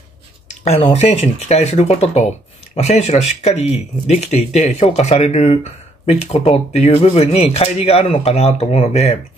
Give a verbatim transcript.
あの、選手に期待することと、まあ、選手がしっかりできていて評価されるべきことっていう部分に乖離があるのかなと思うので、